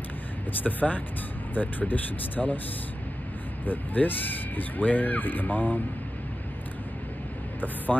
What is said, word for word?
It's the fact that traditions tell us that this is where the Imam, the final